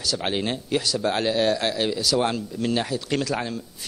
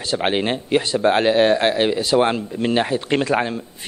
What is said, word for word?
يحسب علينا، يحسب على سواء من ناحية قيمة العالم